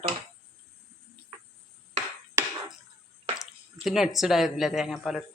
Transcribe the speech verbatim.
കേട്ടോ. ഇത് നട്ട്സ് ഇടായിരുന്നില്ല തേങ്ങാപ്പാൽ.